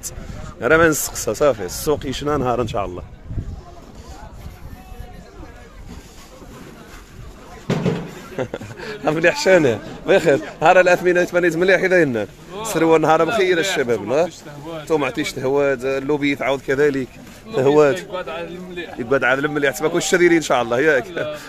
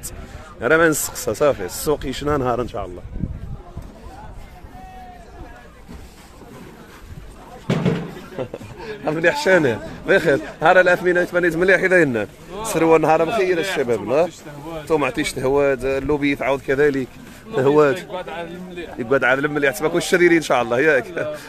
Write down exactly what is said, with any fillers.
راه ما نسقسها صافي السوق يشنا نهار ان شاء الله. مليح شانه بخير نهار الاثمنه تبانيت مليح الى النار سروا نهار بخير الشباب لا انتم عطيش تهواد اللوبي تعاود كذلك تهواد يقعد على المليح تبقوا الشريرين ان شاء الله ياك